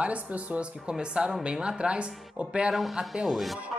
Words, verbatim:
Várias pessoas que começaram bem lá atrás operam até hoje.